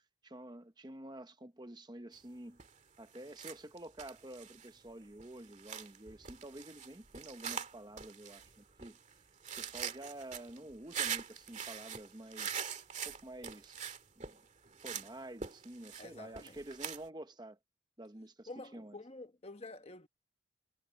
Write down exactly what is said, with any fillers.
tinha, tinha umas composições assim, até se você colocar para o pessoal de hoje, os jovens de hoje, assim, talvez eles nem entendam algumas palavras, eu acho, né? Porque o pessoal já não usa muito assim, palavras mais, um pouco mais formais, assim, né? Sei lá, acho que eles nem vão gostar das músicas como, que tinham antes. Como eu já... Eu...